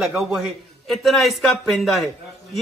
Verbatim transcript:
लगा हुआ है, इतना इसका पेंदा है।